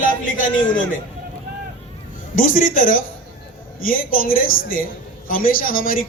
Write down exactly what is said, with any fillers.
Africa नहीं उन्होंने। दूसरी तरफ ये कांग्रेस ने हमेशा हमारी